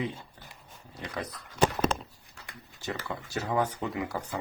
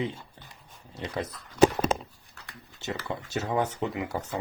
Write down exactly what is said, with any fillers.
якась чергова сходинка в